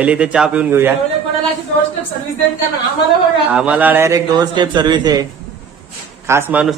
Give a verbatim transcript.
पहिले इथे चहा पिऊन घेऊया. आम्हाला डायरेक्ट डोर स्टेप सर्व्हिस आहे. खास माणूस